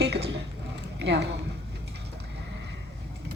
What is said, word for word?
கேட்குதுல்ல யா